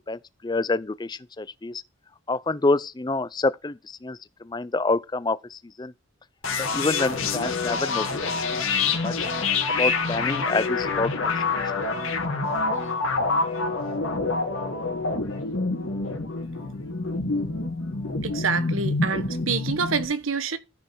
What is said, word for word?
bench players and rotation strategies. Often, those you know subtle decisions determine the outcome of a season, uh, even when fans never notice. It's much about planning as it's about execution. Exactly. And speaking of execution,